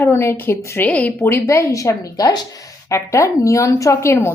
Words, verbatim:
নির্ধারণের ক্ষেত্রে এই পরিব্যয় হিসাব নিকাশ একটা নিয়ন্ত্রকের মতো।